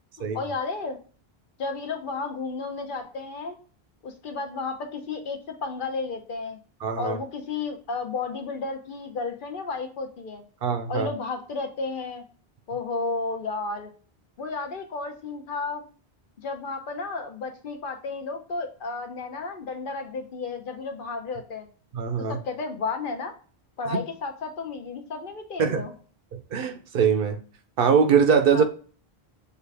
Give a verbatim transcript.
और सही। याद है जब ये लोग वहां घूमने उमने जाते हैं, उसके बाद वहां पर किसी एक से पंगा ले लेते हैं, हाँ और वो हाँ किसी बॉडी बिल्डर की गर्लफ्रेंड या वाइफ होती है, हाँ और ये लोग हाँ। भागते रहते हैं। ओहो यार, वो याद है एक और सीन था, जब वहां पर ना बच नहीं पाते हैं ये लोग, तो अ, नैना ना डंडा रख देती है जब ये लोग भाग रहे होते हैं। हाँ तो सब हाँ। कहते हैं वाह नैना, पढ़ाई के साथ साथ तुम इन सब में भी तेज हो। सही में। हाँ वो गिर जाता है जब, हाँ